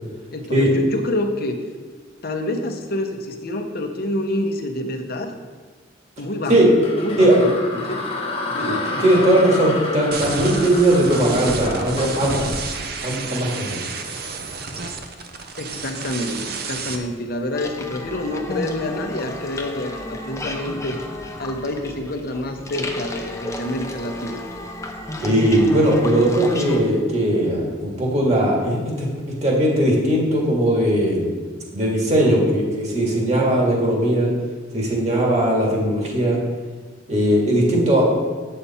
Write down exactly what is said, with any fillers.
Entonces, yo, yo creo que tal vez las historias existieron, pero tienen un índice de verdad muy bajo. Sí, muy sí. bajo. Tiene toda razón. También tiene de lo barato, Exactamente, exactamente. Y la verdad es que prefiero no creerle a nadie a creerle atentamente al país que se encuentra más cerca de América Latina. Y bueno, pero después que, que un poco la, este, este ambiente distinto como de, de diseño, que, que se diseñaba la economía, se diseñaba la tecnología, eh, es distinto